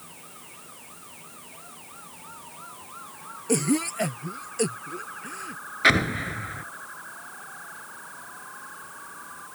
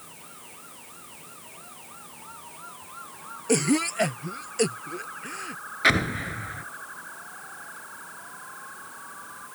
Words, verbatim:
(no speech)